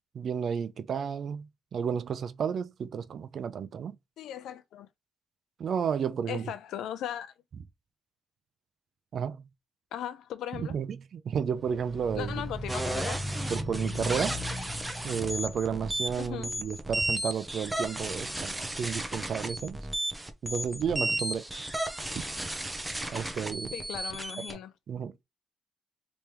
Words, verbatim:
viendo ahí qué tal, algunas cosas padres y otras como que no tanto, ¿no? Sí, exacto. No, yo por ejemplo. Exacto, o sea, Ajá. ajá, tú por ejemplo. Yo por ejemplo, No, no, no, continúa. por, por mi carrera, eh, la programación Ujú. y estar sentado todo el tiempo es, es indispensable, ¿sabes? Entonces yo ya me acostumbré a este... Sí, claro, me imagino. Ujú.